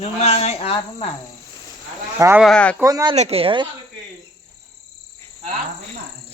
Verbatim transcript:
हा कोण आलं काय